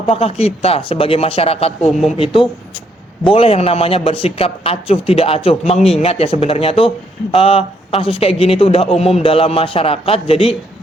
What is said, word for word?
Apakah kita sebagai masyarakat umum itu boleh yang namanya bersikap acuh tidak acuh? Mengingat ya sebenarnya tuh uh, kasus kayak gini tuh udah umum dalam masyarakat, jadi